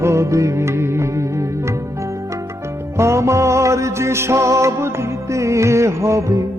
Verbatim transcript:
হবে। আমার যে সব দিতে হবে